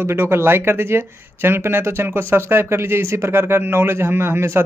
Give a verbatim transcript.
तो वीडियो को लाइक कर दीजिए, चैनल पर नए तो चैनल को सब्सक्राइब कर लीजिए। इसी प्रकार का नॉलेज हम हमेशा